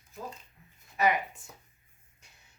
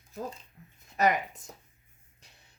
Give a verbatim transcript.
Oh. All right.